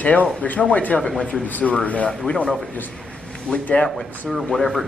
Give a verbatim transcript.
tail, there's no way to tell if it went through the sewer or not. We don't know if it just leaked out, went to the sewer, whatever.